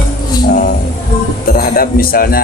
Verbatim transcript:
uh, terhadap misalnya